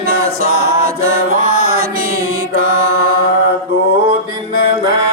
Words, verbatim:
साजवानी का दो दिन में